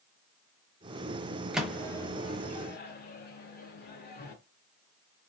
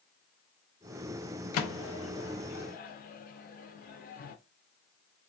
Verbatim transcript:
(no speech)